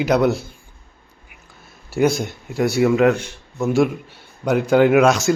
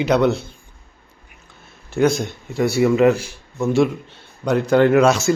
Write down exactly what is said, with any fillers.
Double, ঠিক আছে। এটা হচ্ছে আমরা বন্ধুর বাড়ির তারা রাখছিল